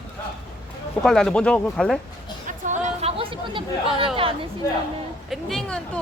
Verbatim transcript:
또 갈래? 먼저 갈래? 아, 저는 가고 싶은데 불편하지 않으시면은 엔딩은 또